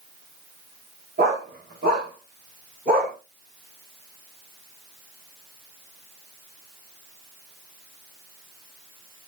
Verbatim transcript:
(no speech)